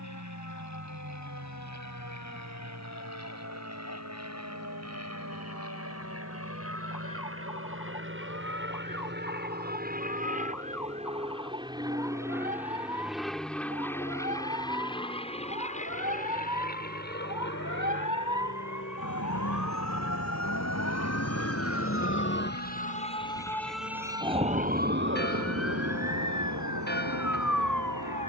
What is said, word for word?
(no speech)